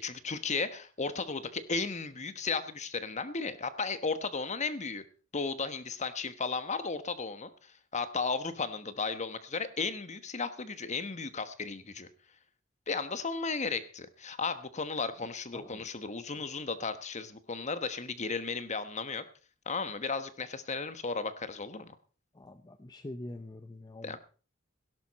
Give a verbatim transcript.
Çünkü Türkiye Orta Doğu'daki en büyük silahlı güçlerinden biri. Hatta Orta Doğu'nun en büyüğü. Doğu'da Hindistan, Çin falan var da Orta Doğu'nun, hatta Avrupa'nın da dahil olmak üzere en büyük silahlı gücü, en büyük askeri gücü. Bir anda savunmaya gerekti. Abi bu konular konuşulur konuşulur. Uzun uzun da tartışırız bu konuları da, şimdi gerilmenin bir anlamı yok. Tamam mı? Birazcık nefeslenelim, sonra bakarız, olur mu? Abi ben bir şey diyemiyorum ya. Değil mi?